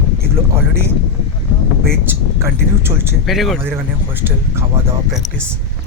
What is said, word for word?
এগুলো অলরেডি বেচ কন্টিনিউ চলছে আমাদের এখানে হোস্টেল খাওয়া দাওয়া প্র্যাকটিস